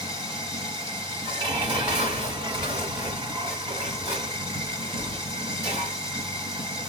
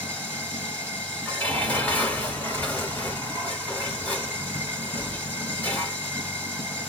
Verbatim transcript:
(no speech)